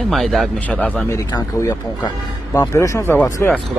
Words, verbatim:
مایداگ میشد از امریکان که و یاپونکا بام پیروشون زواتسکوی از خدا